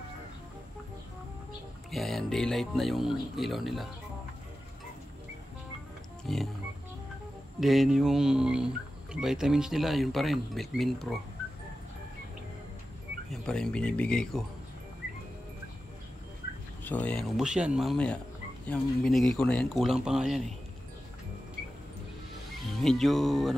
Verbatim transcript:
Yan, daylight na yung ilaw nila. Yan. Then yung vitamins nila, yun pa rin, Vitamin Pro. Yan pa rin binibigay ko. So yan, ubos yan mamaya. Yung binigay ko na yan, kulang pa nga yan eh. Medyo ano